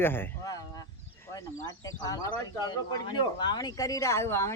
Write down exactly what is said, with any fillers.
વાવણી કરી રહ્યા વાવણી